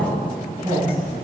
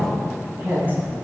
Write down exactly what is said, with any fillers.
Yes.